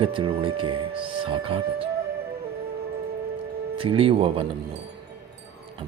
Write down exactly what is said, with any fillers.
ತಿಳುವಳಿಕೆ ಸಾಕಾಗದು ತಿಳಿಯುವವನನ್ನು